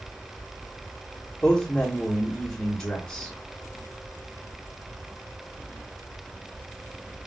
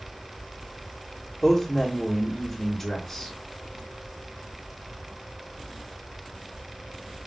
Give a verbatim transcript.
Both men were in evening dress.